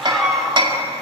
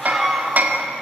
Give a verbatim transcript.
(no speech)